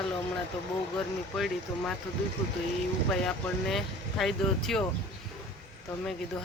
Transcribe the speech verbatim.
ચાલો હમણાં તો બહુ ગરમી પડી તો માથું દુખ્યું તો એ ઉપાય આપણને ફાયદો થયો તો મેં કીધું